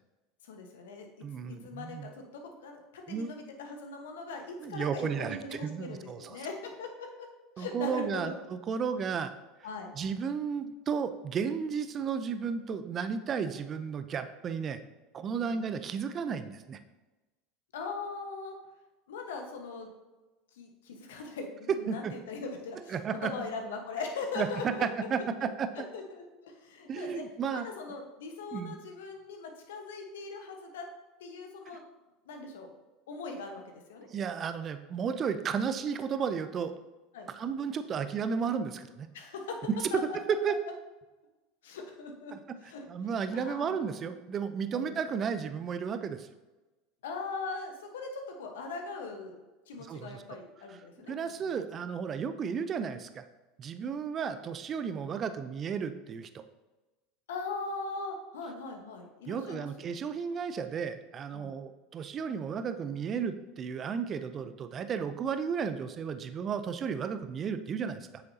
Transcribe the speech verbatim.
そうですよね。いついつうん。までか、とどこか縦に伸びてたはずのものが、いつからか横になるっていう、横に伸びるんでそうそうそすよね。う。ところなるほど。がところが、はい。自分と現実の自分となりたい自分のギャップにね、この段階では気づかないんですね。ああ、まだその、き気づかない、なんて言ったらいいのか、ちょ言葉を選ぶわ、これ。そうですね、まだま、その理想のうん。自分に、ま、近づいているはずだっていう、その、なんでしょう、思いがあるわけですよね？いや、あのね、もうちょい悲しい言葉で言うと、はい。半分ちょっと諦めもあるんですけどね。半分諦めもあるんですよ。でも認めたくない自分もいるわけですよ。ああ、そこでちょっとこう抗う気持ちがやっぱそうそうそうそう。りあるんですね。プラス、あの、ほら、よくいるじゃないすか。自分は年よりも若く見えるっていう人。ああ、はいはいはい、いらっよく、あの、化しゃいます。粧品会社で、あうん。の、年よりも若く見えるっていうアンケート取ると、だいたいろくわりぐらいの女性は自分は年より若く見えるって言うじゃないすか。